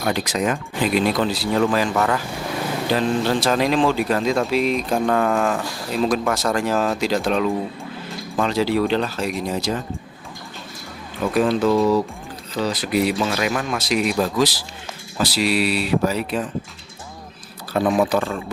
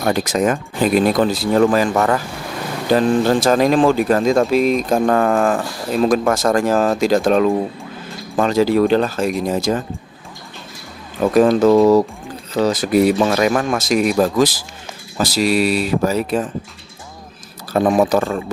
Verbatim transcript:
adik saya. Ya gini kondisinya lumayan parah. Dan rencana ini mau diganti, tapi karena eh, mungkin pasarannya tidak terlalu mahal, jadi yaudahlah kayak gini aja. Oke, untuk eh, segi pengereman masih bagus, masih baik ya, karena motor